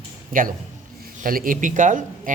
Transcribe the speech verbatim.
গেল। তাহলে এপিকাল